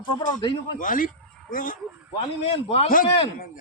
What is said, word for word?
Wali, wali men, wali men.